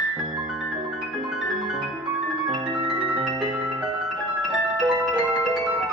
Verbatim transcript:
(no speech)